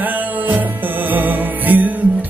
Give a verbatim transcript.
I love you.